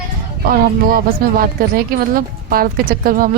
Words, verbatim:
और हम वो आपस में बात कर रहे हैं कि मतलब पार्थ के चक्कर में हम